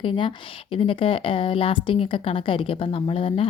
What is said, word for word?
കഴിഞ്ഞാൽ ഇതിൻ്റെയൊക്കെ ലാസ്റ്റിംഗ് ഒക്കെ കണക്കായിരിക്കും. അപ്പം നമ്മൾ തന്നെ